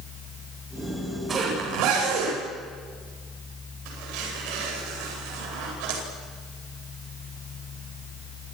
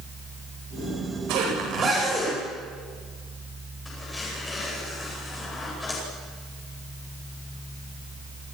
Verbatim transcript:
(no speech)